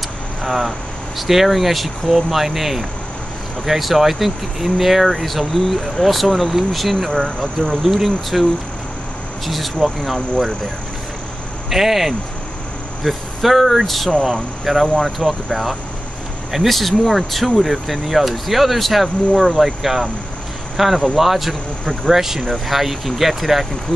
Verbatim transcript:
uh, staring as she called my name. Okay, so I think in there is also an allusion, or they're alluding to Jesus walking on water there. And the third song that I want to talk about, and this is more intuitive than the others. The others have more like um, kind of a logical progression of how you can get to that conclusion.